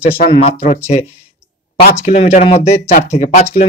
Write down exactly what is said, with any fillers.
station মাত্র হচ্ছে পাঁচ কিলোমিটার মধ্যে চার থেকে পাঁচ কিলোমিটার